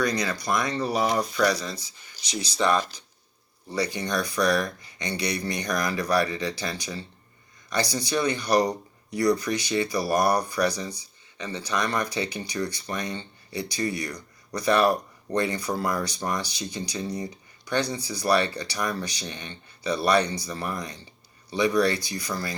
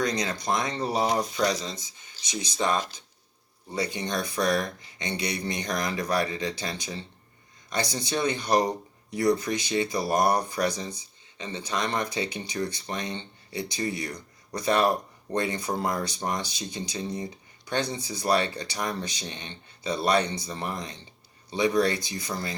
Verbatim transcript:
In applying the law of presence, she stopped licking her fur and gave me her undivided attention. I sincerely hope you appreciate the law of presence and the time I've taken to explain it to you. Without waiting for my response, she continued, "Presence is like a time machine that lightens the mind, liberates you from anxiety.